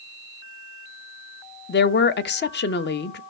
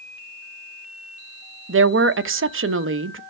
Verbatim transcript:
There were exceptionally